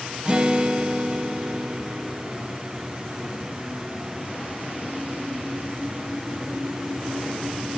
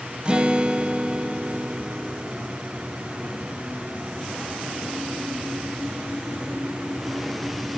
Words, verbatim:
(no speech)